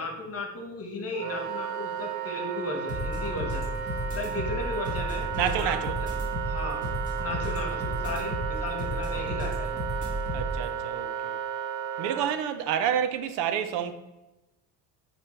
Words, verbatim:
नाटू नाटू ही नहीं, नाटू नाटू उसका Telugu version, Hindi version, sir जितने भी वर्जन है नाचो नाचो, हाँ नाचो नाचो सारे विशाल मिश्रा ने ही गाया है। अच्छा अच्छा ओके, मेरे को है ना आर आर आर के भी सारे सॉन्ग